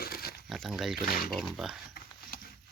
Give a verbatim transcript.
natanggal ko na yung bomba.